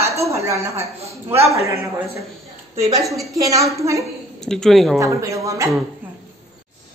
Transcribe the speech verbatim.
এতও ভালো রান্না হয়, ওরাও ভালো রান্না করেছে। তো এবার সুজিত খেয়ে নাও একটুখানি, একটুখানি খাবো, তারপর বেরোবো আমরা।